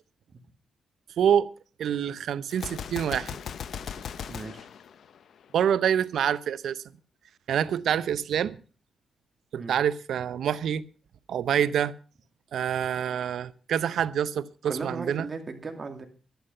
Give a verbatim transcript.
فوق ال خمسين ستين واحد ماشي. بره دايره معارفي اساسا. يعني انا كنت عارف اسلام، كنت مم. عارف آه، محيي، عبيده، آه كذا حد يا اسطى في القسم كلها معارف عندنا. اللي هي في الجامعة اللي